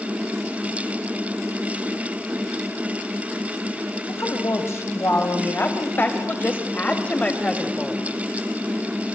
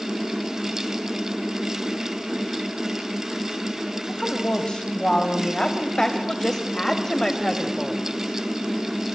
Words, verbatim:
I probably won't swallow me. I think in fact put this add to my present bowl.